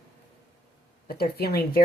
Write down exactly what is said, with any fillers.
but they're feeling very